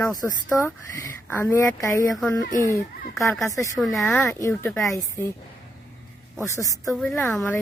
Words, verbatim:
অসুস্থ আমি একাই এখন ই কার কাছে শুনে ইউটিউবে আইছি অসুস্থ বলে আমার